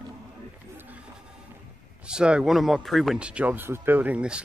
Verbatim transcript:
So one of my pre-winter jobs was building this